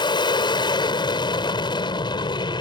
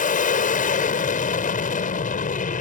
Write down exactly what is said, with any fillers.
(no speech)